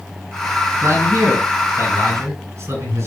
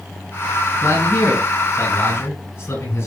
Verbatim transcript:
"Glad to hear it," said Roger, slipping his